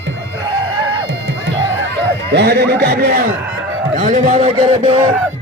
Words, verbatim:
Dari muka dia. Kali mana kira